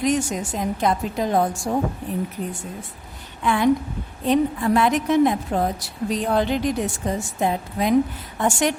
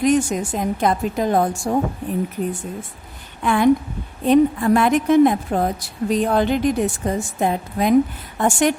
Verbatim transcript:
increases and capital also increases. And in American approach, we already discussed that when asset